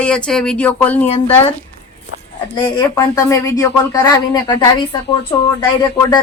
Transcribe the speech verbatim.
છે video call ની અંદર, એટલે એ પણ તમે વિડીયો કોલ કરાવીને કઢાવી શકો છો. Direct order